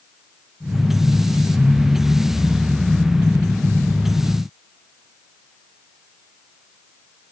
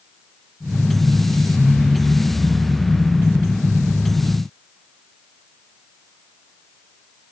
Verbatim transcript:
(no speech)